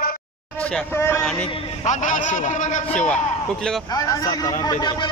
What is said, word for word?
आणि शिवा शिवा कुठलं गाव? सातारा.